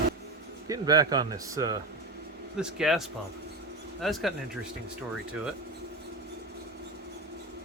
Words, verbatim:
Getting back on this uh, this gas pump. That's got an interesting story to it.